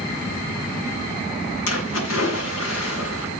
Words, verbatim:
(no speech)